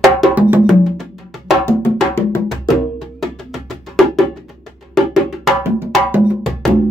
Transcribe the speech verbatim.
(no speech)